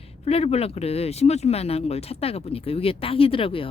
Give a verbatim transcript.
플레르블랑크를 심어줄 만한 걸 찾다가 보니까 이게 딱이더라고요.